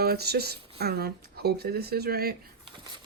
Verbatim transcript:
let's just, I don't know, hope that this is right.